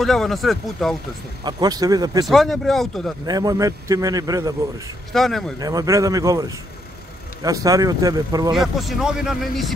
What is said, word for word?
Ljava na sred puta auto stoji. A ko ste vi da pitam? Svanje bre auto dati. Nemoj ti meni bre da govoriš. Šta nemoj? Nemoj bre da mi govoriš. Ja stariji od tebe, prvo lepo. Iako si novinar, nisi